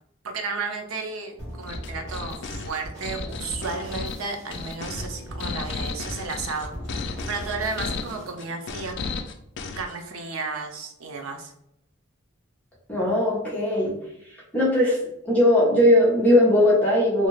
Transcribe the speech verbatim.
Porque normalmente el, como el plato fuerte, usualmente, al menos así como en Navidad, eso es el asado. Pero todo lo demás es como comida fría, carnes frías y demás. No, ok. No, pues yo, yo, yo vivo en Bogotá y Bogotá